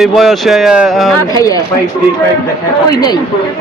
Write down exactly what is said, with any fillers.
এই বয়সে কই নেই